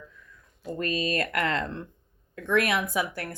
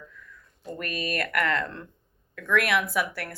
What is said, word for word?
we um, agree on something